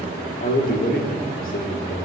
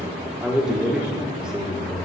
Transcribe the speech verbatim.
I would live